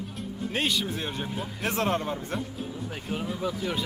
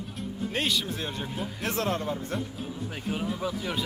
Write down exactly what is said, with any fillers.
Ne işimize yarayacak bu? Ne zararı var bize? Ekonomi batıyor.